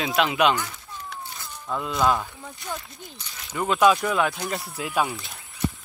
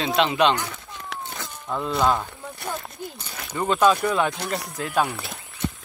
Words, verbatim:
荡荡，好啦。如果大哥来，他应该是这一档的。